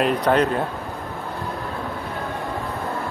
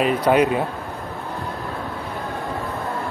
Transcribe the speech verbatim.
Cair ya.